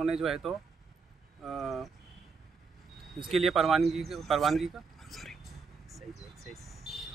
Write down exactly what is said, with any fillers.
उन्होंने जो है तो आ, इसके लिए परवानगी परवानगी का सॉरी